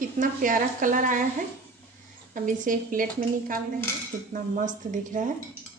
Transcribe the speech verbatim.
कितना प्यारा कलर आया है। अब इसे एक प्लेट में निकाल देंगे। कितना मस्त दिख रहा है।